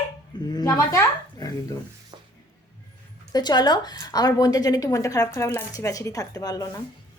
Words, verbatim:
জামাটা একদম। তো চলো, আমার বোনটার জন্য একটু মনটা খারাপ খারাপ লাগছে, বেচারি থাকতে পারলো না।